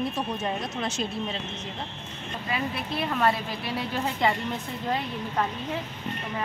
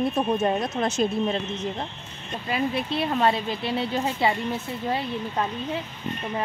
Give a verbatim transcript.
तो हो जाएगा, थोड़ा शेडी में रख दीजिएगा। तो फ्रेंड्स देखिए हमारे बेटे ने जो है कैरी में से जो है ये निकाली है, तो मैं